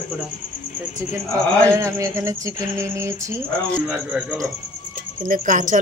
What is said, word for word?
পকোড়া। তো চিকেন পকোড়ায় আমি এখানে চিকেন নিয়ে নিয়েছি, এখানে কাঁচা